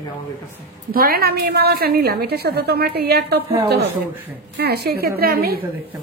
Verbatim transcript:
ধরেন আমি এই মালাটা নিলাম, এটার সাথে তো আমার একটা ইয়ার টপ করতে হবে। হ্যাঁ, সেই ক্ষেত্রে আমি